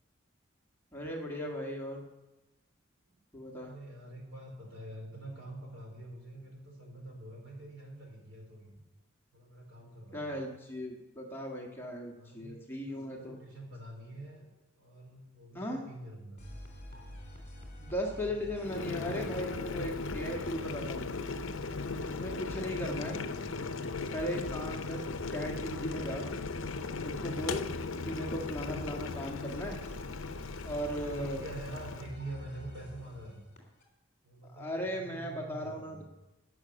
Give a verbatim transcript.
अरे बढ़िया भाई। और तू बता। अरे यार एक बात बता यार, इतना काम पकड़ा दिया मुझे, मेरे तो सर में दर्द हो रहा है भाई। तेरी हेल्प लगेगी यार थोड़ी, थोड़ा मेरा काम करवा क्या दे। हेल्प चाहिए? बता भाई, क्या हेल्प हाँ चाहिए? फ्री हूँ दस मैं तो। प्रेजेंटेशन बनानी है, और वो भी दो हाँ। तीन दिनों में। दस प्रेजेंटेशन बनानी है? अरे भाई मुझे एक दिया है, तू बताता हूँ। तुम्हें कुछ नहीं करना है। पहले एक काम कर, चैट जीपीटी में जा, उसको बोल कि मेरे को फलाना फलाना काम करना है। और कर दिया है यार, दे दिया मैंने, वो पैसे मांग रहा है। वो बंदा अरे पैसे मैं मांग रहा है बता रहा हूँ ना। पैसे।